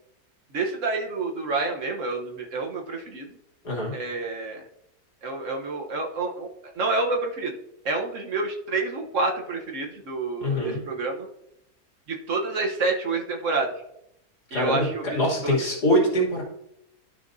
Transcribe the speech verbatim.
Desse daí do, do Ryan mesmo, é o, é o meu preferido. Uhum. É, é, o, é o meu... É o, não é o meu preferido. É um dos meus três ou quatro preferidos do, uhum. desse programa. De todas as sete, oito temporadas. E eu acho que nossa, tem oito temporadas.